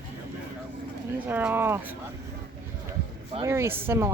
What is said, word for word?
These are all very similar.